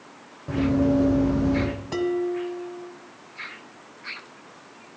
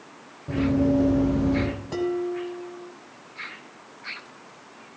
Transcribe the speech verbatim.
(no speech)